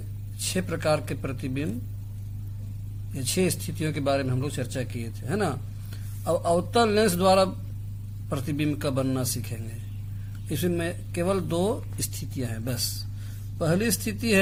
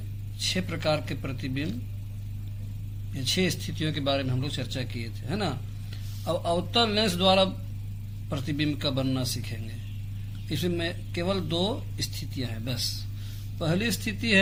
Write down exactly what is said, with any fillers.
छह प्रकार के प्रतिबिंब या छह स्थितियों के बारे में हम लोग चर्चा किए थे, है ना। अब अवतल लेंस द्वारा प्रतिबिंब का बनना सीखेंगे। इसमें केवल दो स्थितियां हैं बस। पहली स्थिति है